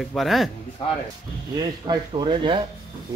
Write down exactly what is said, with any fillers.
एक बार है। ये इसका स्टोरेज है।